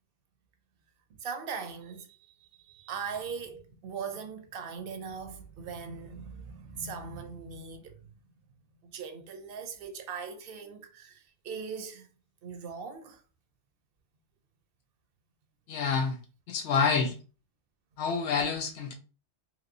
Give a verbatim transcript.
Sometimes I wasn't kind enough when someone need gentleness, which I think is wrong. Yeah, it's wild how values can